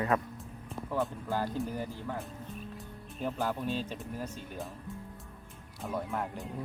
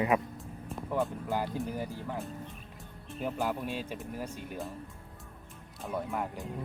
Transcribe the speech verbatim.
นะครับเพราะว่าเป็นปลาที่เนื้อดีมากเนื้อปลาพวกนี้จะเป็นเนื้อสีเหลืองอร่อยมากเลย